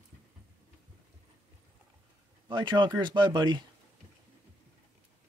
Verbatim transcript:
Bye, Chonkers. Bye, buddy.